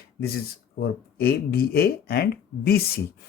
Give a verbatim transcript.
This is verb A, B A and B C.